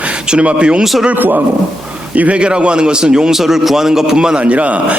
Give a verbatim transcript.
주님 앞에 용서를 구하고, 이 회개라고 하는 것은 용서를 구하는 것뿐만 아니라